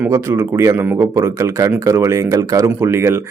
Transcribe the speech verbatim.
முகத்தில் இருக்கக்கூடிய அந்த முகப்பொருட்கள், கண் கருவளையங்கள், கரும்புள்ளிகள்,